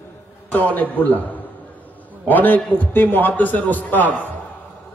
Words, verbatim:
অনেকগুলা অনেক মুফতি মুহাদ্দিসের উস্তাদ